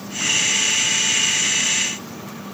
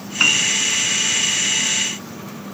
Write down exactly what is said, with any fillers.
(no speech)